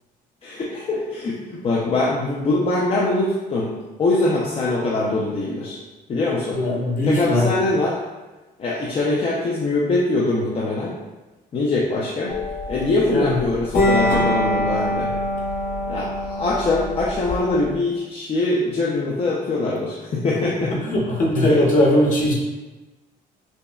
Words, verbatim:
Bak ben bu, bu- ben, ben bunu tuttum. O yüzden hapishane o kadar dolu değildir. Biliyor musun? Ya büyük Tek ihtimal hapishanen var. E, içerideki herkes müebbet yiyordur muhtemelen. Ne yiyecek başka? E niye yani fullenmiyor orası o kadar çok adam olduğu halde? Ya akşam, akşam arada bir, bir iki kişiyi cebimde atıyorlardır. Imparatorluğun